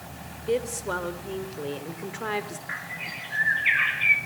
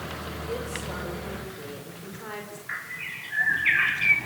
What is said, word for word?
It swallowed painfully and contrived to